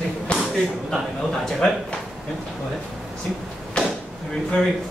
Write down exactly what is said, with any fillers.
機好大，係咪好大隻咧？好咧，先 very very